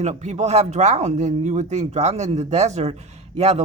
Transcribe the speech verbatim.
You know, people have drowned, and you would think drowned in the desert. Yeah, the